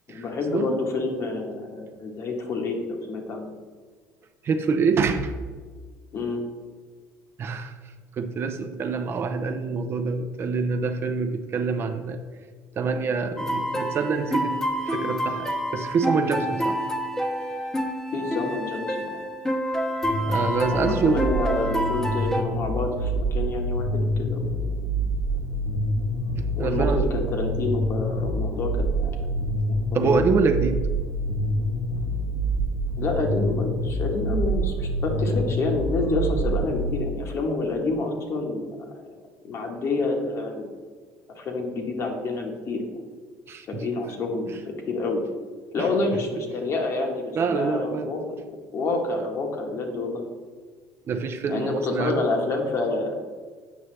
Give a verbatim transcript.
باحب برضه فيلم The Hateful Eight لو سمعت عنه. هيتفول ايت إمم. كنت لسه بتكلم مع واحد قال لي الموضوع ده، كنت قال لي ان ده فيلم بيتكلم عن تمانية. تصدق نسيت الفكرة بتاعها، بس في سامويل جاكسون صح؟ في Samuel Jackson. انا بس عايز اشوف. كمان المفروض يبقوا مع بعض في مكان يعني واحد وكده، انا فعلا والمخرج كان تارانتينو، فالموضوع كان طب هو قديم ولا جديد؟ لا قديم برضه، مش قديم أوي يعني، بس مش ما بتفرقش يعني، الناس دي أصلا سابقانا كتير يعني، أفلامهم القديمة أصلا معدية الأفلام الجديدة عندنا بكتير، سابقين عصرهم كتير أوي. لا والله مش مش تريقة يعني، بس لا لا ده لا واقع واقع واقع بجد والله. مفيش يعني. فيلم أنا كنت مصري أتفرج على أفلام ف